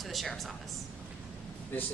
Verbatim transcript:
to the sheriff's office.